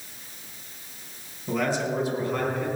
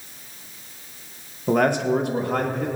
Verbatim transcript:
The last words were high-pitched.